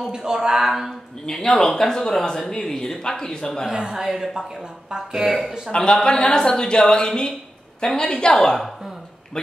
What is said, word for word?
mobil orang. Nyolong kan suka rumah sendiri, jadi pakai juga sembarang. Ya, ya udah pakai lah, pakai. Anggapan karena satu Jawa ini kan nggak di Jawa. Hmm.